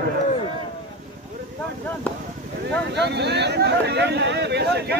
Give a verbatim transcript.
Hey!